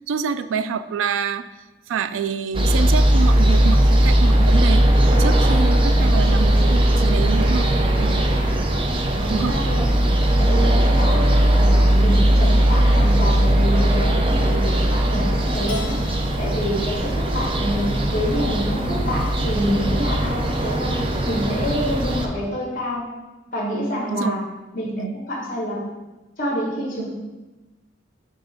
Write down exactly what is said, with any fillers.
Rút ra được bài học là phải xem xét mọi việc, mọi khía cạnh, mọi vấn đề trước khi bắt tay vào làm một cái việc gì đấy, đúng không? Đúng không? Cái tôi cao và nghĩ rằng Rồi. là mình sẽ không phạm sai lầm cho đến khi chúng